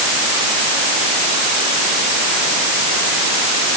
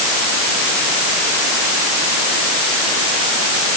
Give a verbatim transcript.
(no speech)